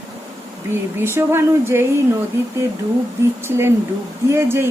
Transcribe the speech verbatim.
বিষভানু যেই নদীতে ডুব দিচ্ছিলেন, ডুব দিয়ে যেই